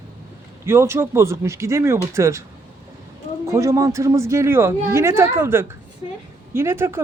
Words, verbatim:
Yol çok bozukmuş. Gidemiyor bu tır. Kocaman tırımız geliyor. Yine takıldık. Yine takıldık.